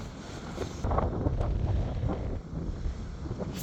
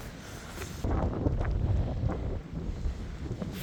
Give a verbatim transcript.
(no speech)